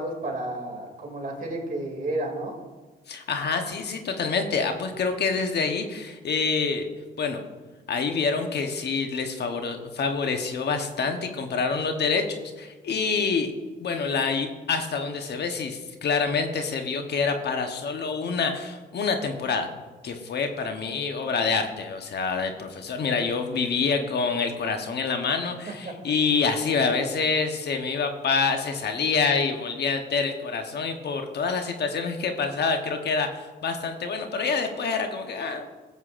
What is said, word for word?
para como la serie que era, ¿no? Ajá, sí, sí, totalmente. Ah, pues creo que desde ahí, eh, bueno, ahí vieron que sí les favor- favoreció bastante y compraron los derechos. Y bueno, la, ahí hasta donde se ve, sí, claramente se vio que era para solo una, una temporada, que fue para mí obra de arte, o sea, del profesor. Mira, yo vivía con el corazón en la mano y así, a veces se me iba pa, se salía y volvía a meter el corazón y por todas las situaciones que pasaba, creo que era bastante bueno, pero ya después era como que, ah.